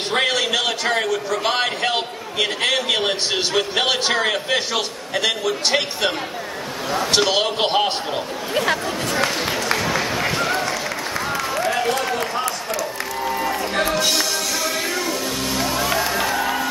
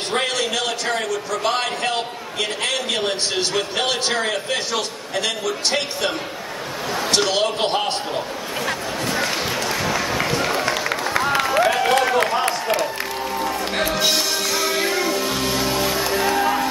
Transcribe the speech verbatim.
Israeli military would provide help in ambulances with military officials and then would take them to the local hospital. That local hospital